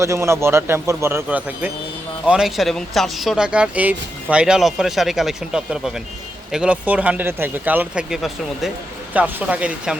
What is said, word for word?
Jamuna border টেম্পর border করা থাকবে অনেক শাড়ি এবং চারশো টাকার এই ভাইরাল অফারের শাড়ি কালেকশনটা আপনারা পাবেন। এগুলো ফোর হান্ড্রেডে থাকবে, কালার থাকবে পাঁচটার মধ্যে, চারশো টাকায় দিচ্ছি আমরা।